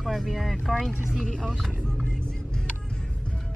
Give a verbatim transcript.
Where we are going to see the ocean.